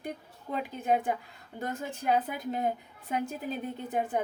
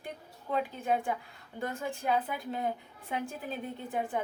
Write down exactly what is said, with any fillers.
Court की चर्चा। दो सौ छियासठ में संचित निधि की चर्चा।